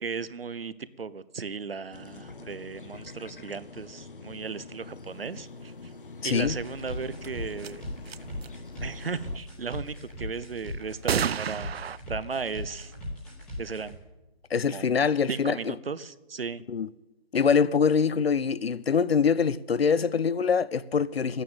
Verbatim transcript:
que es muy tipo Godzilla, de monstruos gigantes, muy al estilo japonés. ¿Sí? Y la segunda, ver que lo único que ves de, de esta primera trama es que serán es el final y el final minutos, sí. Igual es un poco ridículo y, y tengo entendido que la historia de esa película es porque originalmente